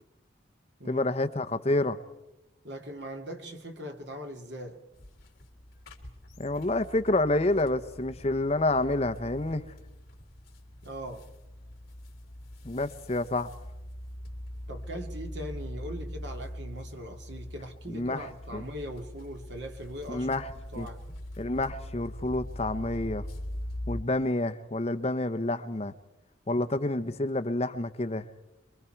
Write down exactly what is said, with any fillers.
تبقى ريحتها خطيرة. لكن ما عندكش فكرة هي بتتعمل ازاي؟ يعني والله فكرة قليلة بس مش اللي انا عاملها، فاهمني؟ اه. بس يا صاحبي. طب كلت ايه تاني؟ قول لي كده على الاكل المصري الاصيل كده، احكي لي كده عن المحشي. الطعمية والفول والفلافل، وايه اشهر الناس المحشي بتوعك؟ المحشي والفول والطعمية والبامية، ولا البامية باللحمة، ولا طاجن البسلة باللحمة كده.